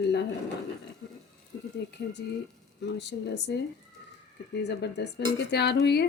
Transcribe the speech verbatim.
ये देखें जी माशाल्लाह से कितनी ज़बरदस्त बन के तैयार हुई है।